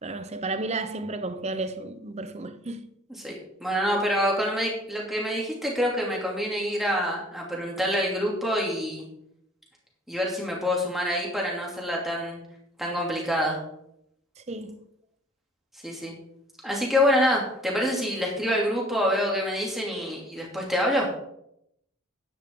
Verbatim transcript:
Pero no sé, para mí la siempre confiable es un, un perfume. Sí, bueno, no, pero con lo, me- lo que me dijiste creo que me conviene ir a, a preguntarle al grupo y, y ver si me puedo sumar ahí para no hacerla tan, tan complicada. Sí, Sí, sí. Así que bueno, nada, ¿te parece si le escribo al grupo, veo qué me dicen y, y después te hablo?